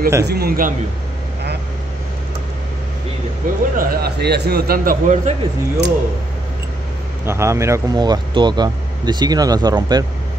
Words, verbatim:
Lo pusimos en cambio. Y después, bueno, a seguir haciendo tanta fuerza que siguió. Ajá, mira cómo gastó acá. Decí que no alcanzó a romper.